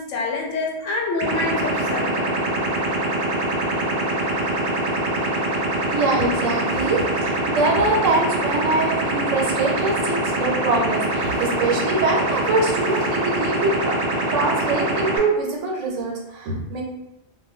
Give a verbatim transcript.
challenges and moments of success. Yeah, exactly. There are times when I am frustrated seeing slow progress, especially when efforts do not immediately tra- translate into visible results.